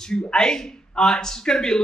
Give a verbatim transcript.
to A. Uh, it's going to be a little